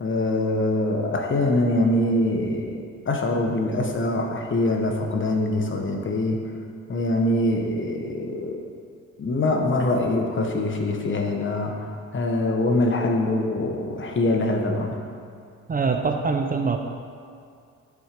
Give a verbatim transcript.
آه، أحيانا يعني أشعر بالأسى حيال فقدان لصديقي. يعني ما ما رأيك في في في هذا؟ آه، وما الحل حيال هذا الأمر؟ آه، طبعا مثل ما